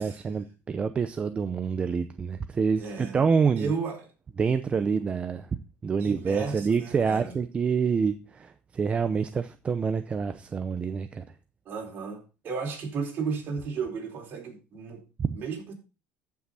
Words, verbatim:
Achando a pior pessoa do mundo ali, né? Você fica É, tão eu dentro ali da, do universo imerso, ali que você né? acha que você realmente tá tomando aquela ação ali, né, cara? Aham. Eu acho que por isso que eu gostei tanto desse jogo. Ele consegue, mu- mesmo